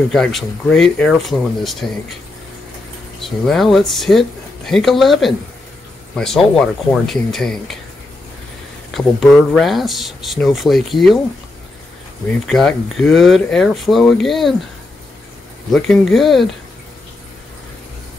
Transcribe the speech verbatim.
We've got some great airflow in this tank. So now let's hit tank eleven, my saltwater quarantine tank. A couple bird wrasse, snowflake eel. We've got good airflow again. Looking good.